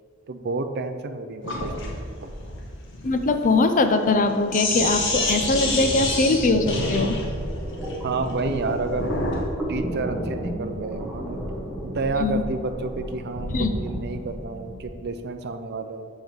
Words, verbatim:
तो बहुत टेंशन हो रही है मुझे इसकी। मतलब बहुत ज्यादा खराब हो गया कि आपको ऐसा लग रहा है कि आप फेल भी हो सकते हो। हाँ वही यार, अगर टीचर अच्छे नहीं कर पाए और दया कर दी हम्म। बच्चों पे कि हाँ इनको फेल हम्म। नहीं करना है, उनके प्लेसमेंट्स आने वाले हैं,